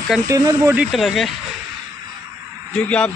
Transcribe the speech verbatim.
container body truck है जो कि आप